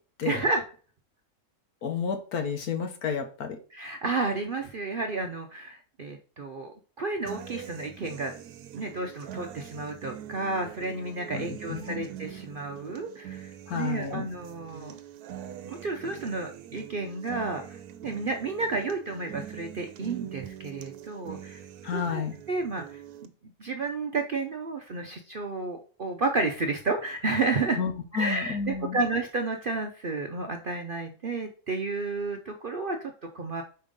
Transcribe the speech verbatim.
て思ったりしますか？やっぱり。ああ、ありますよ。やはりあの、えっと、声の大きい人の意見がね、どうしても通ってしまうとか、それにみんなが影響されてしまう。ね、あはい。の、もちろんその人の意見が、ね、みんなみんなが良いと思えばそれでいいんですけれど、そうじゃはい。なくて、まあ、自分だけのその主張をばかりする人うんうんうで、他ん。の人のチャンスも与えないでっていうところはちょっと困っ